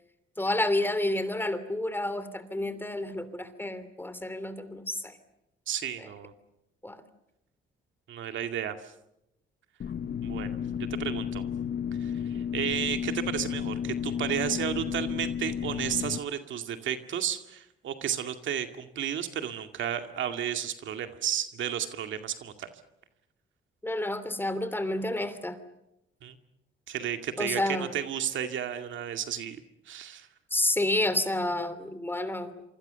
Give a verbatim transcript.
toda la vida viviendo la locura o estar pendiente de las locuras que pueda hacer el otro, no sé, Sí, me no, cuadra. no es la idea. Bueno, yo te pregunto, eh, ¿qué te parece mejor? ¿Que tu pareja sea brutalmente honesta sobre tus defectos o que solo te dé cumplidos, pero nunca hable de sus problemas, de los problemas como tal? No, no, que sea brutalmente honesta. ¿Mm? Que, le, que te O diga que no te sea, gusta y ya de una vez así. sí, o sea, bueno.